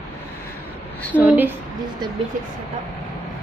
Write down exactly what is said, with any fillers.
So, so this this is the basic setup.